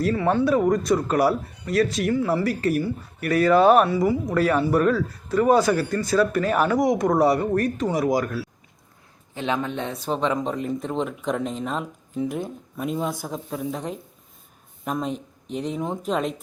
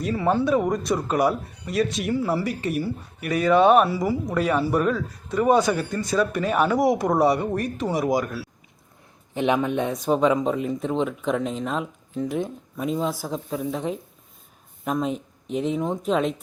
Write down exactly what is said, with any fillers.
மந்திர உருச்சொற்களால் முயற்சியும் நம்பிக்கையும் இடையறா அன்பும் உடைய அன்பர்கள் திருவாசகத்தின் சிறப்பினை அனுபவப் பொருளாக உய்த்து உணர்வார்கள். எல்லாமல்ல சிவபரம்பொருளின் திருவருட்கருணையினால் இன்று மணிவாசகப் பெருந்தகை நம்மை எதை நோக்கி அழைத்து